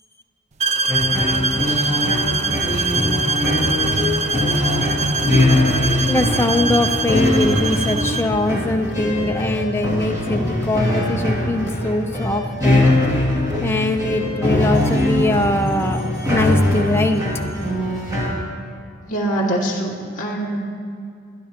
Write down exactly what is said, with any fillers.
The sound of rain will be such an awesome thing, and it makes it because the fish feels so soft, and it will also be a nice thing, right? Yeah, that's true. And